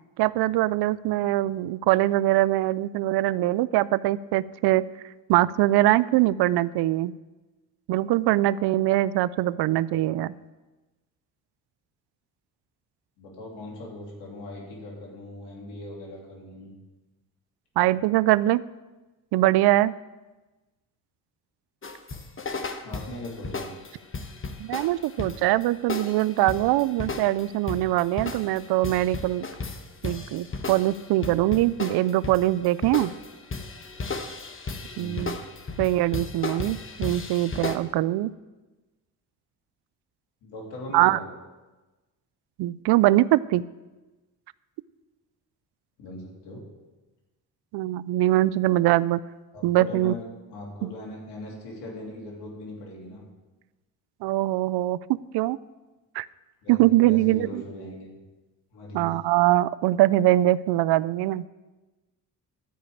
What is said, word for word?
क्या पता तू अगले उसमें कॉलेज वगैरह में एडमिशन वगैरह ले ले, क्या पता इससे अच्छे मार्क्स वगैरह आए। क्यों नहीं पढ़ना चाहिए? बिल्कुल पढ़ना चाहिए, मेरे हिसाब से तो पढ़ना चाहिए यार। बताओ कौन सा कोर्स करूँ, आईटी का कर लूँ, एमबीए वगैरह कर लूँ? आईटी का कर ले, ये बढ़िया है। आपने क्या सोचा? मैंने तो सोचा है, बस अब रिजल्ट आ गया और बस एडमिशन होने वाले हैं, तो मैं तो मेडिकल कॉलेज से ही करूँगी। एक दो कॉलेज देखे हैं, हम्म, तो ये एडमिशन लूँगी, इनसे ही तैयार करूँगी। डॉक्टर बनोगे आप? हाँ। क्यों बन नहीं सकती? बन सकते हो। हाँ, नहीं मैंने सोचा मजाक ब- आपको बस तो इन। मैं आपको तो एने, एनेस्थीसिया देने की जरूरत भी नहीं पड़ेगी ना। ओहो हो क्यों? क्यों वैसे देने वैसे की ही जरूरत? बेहोश हो जाएंगे मरीज। हाँ हाँ, उल्टा सीधा इंजेक्शन लगा दूंगी ना।